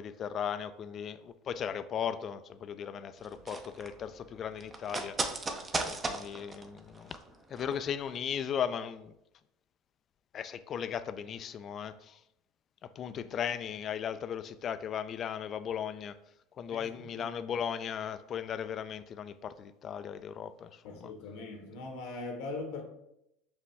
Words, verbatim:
Mediterraneo, quindi poi c'è l'aeroporto, cioè, voglio dire, a Venezia è l'aeroporto che è il terzo più grande in Italia. Quindi, no. È vero che sei in un'isola, ma non- eh, sei collegata benissimo, eh. Appunto i treni, hai l'alta velocità che va a Milano e va a Bologna. Quando hai Milano e Bologna puoi andare veramente in ogni parte d'Italia e d'Europa, insomma. Assolutamente. No, ma è bello